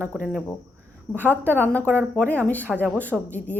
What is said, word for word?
রান্না করে নেব। ভাতটা রান্না করার পরে আমি সাজাবো সবজি দিয়ে।